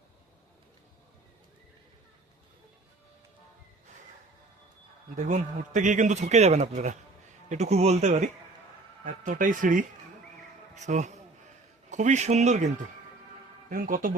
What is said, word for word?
দেখুন উঠতে গিয়ে কিন্তু থকে যাবেন আপনারা, এটুকু বলতে পারি, এতটাই সিঁড়ি। সো খুবই সুন্দর কিন্তু, দেখুন কত